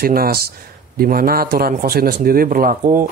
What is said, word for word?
kosinus, di mana aturan kosinus sendiri berlaku